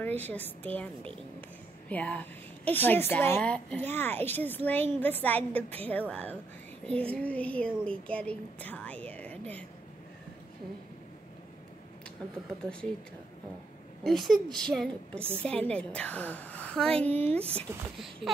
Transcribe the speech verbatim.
It's just standing. Yeah. It's like just that? Like, yeah, it's just laying beside the pillow. He's really getting tired. Oh. You should send it tons.